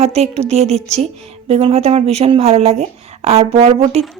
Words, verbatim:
ভাতে একটু দিয়ে দিচ্ছি। বেগুন ভাতে আমার ভীষণ ভালো লাগে। আর বরবটি